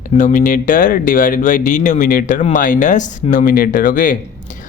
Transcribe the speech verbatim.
nominator divided by denominator minus nominator. Okay,